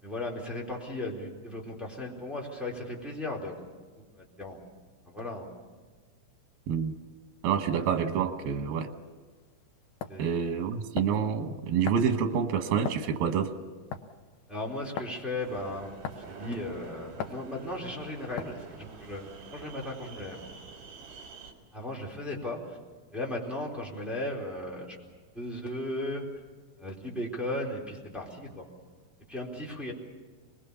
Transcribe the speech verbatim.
Mais voilà, mais ça fait partie euh, du développement personnel pour moi, parce que c'est vrai que ça fait plaisir de de- enfin, voilà, Hmm. Alors, je suis d'accord avec toi que, ouais. c'est- Et, ouais, sinon, niveau développement personnel, tu fais quoi d'autre? Alors moi, ce que je fais, ben, comme je t'ai dit, euh, maintenant, maintenant j'ai changé une règle, c'est que je mange, je mange le matin quand je me lève. Avant, je le faisais pas. Et là, maintenant, quand je me lève, euh, je mange deux œufs, euh, du bacon, et puis c'est parti, quoi. Et puis un petit fruit.